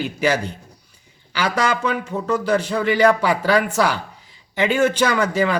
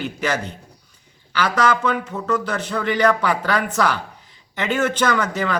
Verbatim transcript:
इत्यादी. आता आपण फोटोत दर्शवलेल्या पात्रांचा ऑडिओच्या माध्यमातून